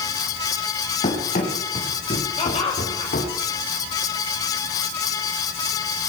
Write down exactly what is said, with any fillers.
(no speech)